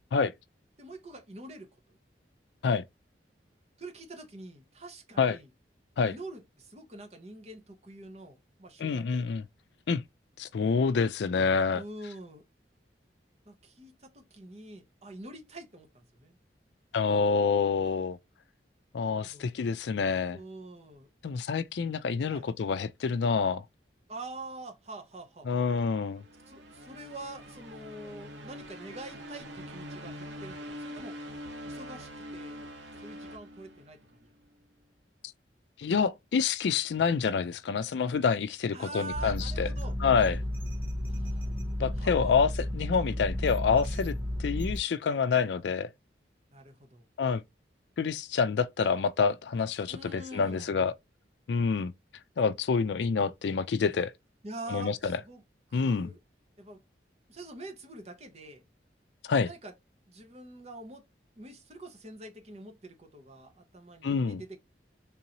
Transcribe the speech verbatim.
はい。で、もう一個が祈れること。はい。それ聞いたときに、確かはい。に、はい。祈るってすごくなんか人間特有の、まあ、うんうん習慣というか、うん。うん、そうですうね。ーん、な聞いたときに、あ、祈りたいって思ったんですよね。おあ、ああ、素敵ですうね。ん。でも最近なんか祈るはい。ことが減ってるな。ああ、はあはあはあうはあ。ん。そそれは、その、何か願いたいっていう気持ちが減ってるんですか？それとも、忙しくて、そういう時間を取れてないって感じなんですか？いや、意識してないんじゃないですかね、その普段生きてることにああ、なるほ関して。ど。はい。ま、手を合わせ日本みたいに手を合わせるっていう習慣がないので、なるほど。うん、クリスチャンだったらまた話はうちょっと別なんでーん。すが、うん、だからそういうのいいなって今聞いてていや、思いましたね。すごうん。く、やっぱ、それこそ目つぶるだけで、はい。何か自分がおもむそれこそ潜在的に思ってることが頭にね、うん。出て